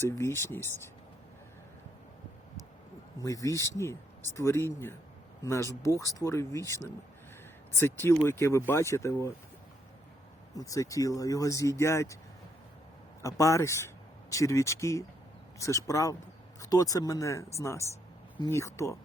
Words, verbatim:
Це вічність. Ми вічні створіння. Наш Бог створив вічними. Це тіло, яке ви бачите, о, це тіло, його з'їдять опариші, черв'ячки. Це ж правда. Хто це мене з нас? Ніхто.